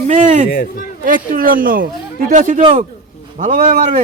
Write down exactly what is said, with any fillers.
Miss একটুর জন্য তৃতীয় সুযোগ ভালোভাবে মারবে।